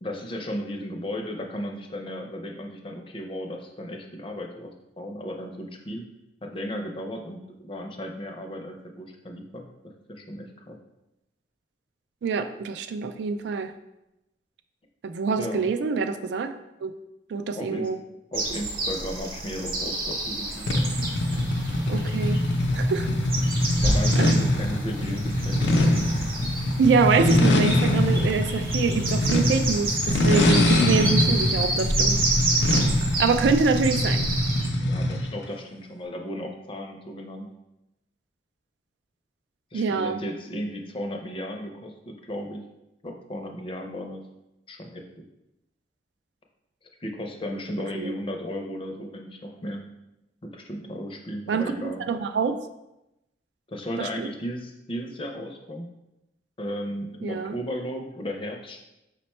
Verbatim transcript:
Das ist ja schon ein Riesengebäude, da kann man sich dann ja, da denkt man sich dann, okay, wow, das ist dann echt viel Arbeit, sowas zu bauen. Aber dann so ein Spiel hat länger gedauert und war anscheinend mehr Arbeit als der Burj Khalifa. Das ist ja schon echt krass. Ja, das stimmt auf jeden Fall. Wo hast du es Ja, gelesen? Wer hat das gesagt? Also, wurde das auf Inst irgendwo? auf Instagram habe ich mehrere Posts dazu gesehen. Okay. Warum meinst du, das ist keine seriöse Quelle? Ja, weiß ich nicht. Bei Instagram ist ist ja viel, gibt es auch viel Fake News, deswegen bin ich mir nicht so sicher, ob das stimmt. Aber könnte natürlich sein. Ja, aber ich glaube, das stimmt schon, weil da wurden auch Zahlen und so genannt. Das Spiel hat Ja, jetzt irgendwie zweihundert Milliarden gekostet, glaube ich. Ich glaube, zweihundert Milliarden waren das. Schon heftig. Das Spiel kostet dann bestimmt auch irgendwie hundert Euro oder so, wenn nicht noch mehr. Wird bestimmt teures Spiel, wann aber kommt das egal. dann nochmal raus? Das sollte Das Spiel? eigentlich dieses, dieses Jahr rauskommen. Ähm, im Ja. Oktober, glaube ich, oder Herbst.